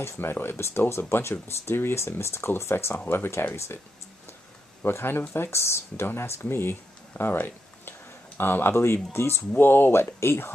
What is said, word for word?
Life metal. It bestows a bunch of mysterious and mystical effects on whoever carries it. What kind of effects? Don't ask me. Alright. Um, I believe these, whoa, at eight hundred.